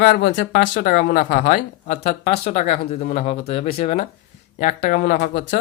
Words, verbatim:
এবার বলছে পাঁচশো টাকা মুনাফা হয়, অর্থাৎ পাঁচশো টাকা এখন যদি মুনাফা করতে হবে, বেশি হবে না? এক টাকা মুনাফা করছো,